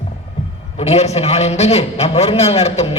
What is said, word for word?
குடியரசு நாள் என்பது நாம் ஒரு நாள் நடத்தும்